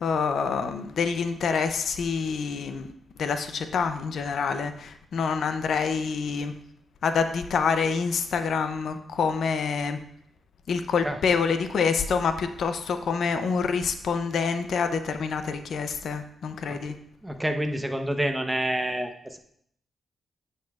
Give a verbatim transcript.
eh, degli interessi della società in generale. Non andrei ad additare Instagram come il Certo. colpevole di questo, ma piuttosto come un rispondente a determinate richieste, non credi? Ok, quindi secondo te non è